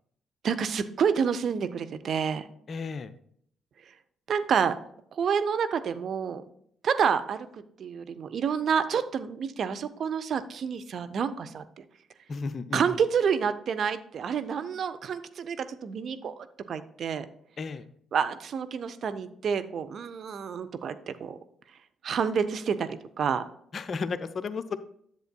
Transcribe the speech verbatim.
なんかすっごい楽しんでくれてて、ええ。なんか公園の中でも、ただ歩くっていうよりも、いろんな「ちょっと見て、あそこのさ、木にさ、なんかさ」って、「柑橘類なってない？」って、「あれ何の柑橘類かちょっと見に行こう」とか言って、ええ。わーってその木の下に行って、こう、「うーん」とか言ってこう、判別してたりとか。なんかそれもそ